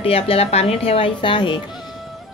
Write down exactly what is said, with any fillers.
ते आपल्याला पाणी ठेवायचं आहे।